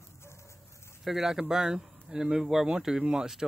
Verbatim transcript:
Figured I could burn and then move it where I want to, even while it's still